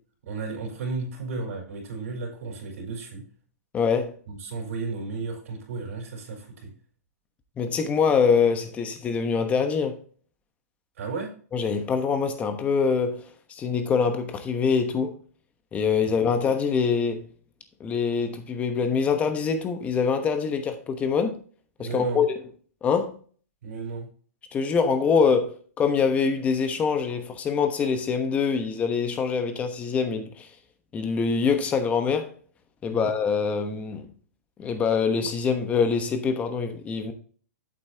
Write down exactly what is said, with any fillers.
On allait on prenait une poubelle, on la mettait au milieu de la cour, on se mettait dessus, Ouais. on s'envoyait nos meilleurs compos et rien que ça se la foutait. Mais tu sais que moi, euh, c'était, c'était devenu interdit, hein. Ah ouais? Moi, j'avais pas le droit. Moi, c'était un peu, euh, c'était une école un peu privée et tout. Et euh, ils avaient interdit les, les Toupee Beyblade. Mais ils interdisaient tout. Ils avaient interdit les cartes Pokémon. Parce Mais qu'en gros, non, les- hein? mais non. Je te jure, en gros, euh, comme il y avait eu des échanges, et forcément, tu sais, les C M deux, ils allaient échanger avec un sixième, ils, ils le yeux que sa grand-mère. Et bah, euh, et bah les sixièmes, euh, les C P, pardon, ils, ils venaient.